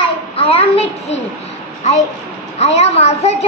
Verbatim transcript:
I am mixing. I I am also